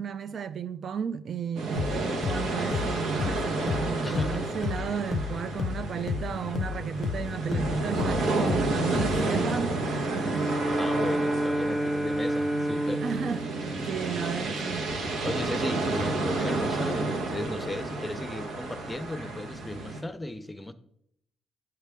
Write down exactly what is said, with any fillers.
una mesa de ping pong y ese lado de jugar con una paleta o una raquetita y una pelotita ya como Ah, bueno, eso de mesa, súper. Sí, no es. Oye, Ceci, voy a almorzar, entonces no sé, si quieres seguir compartiendo, me puedes escribir más tarde y seguimos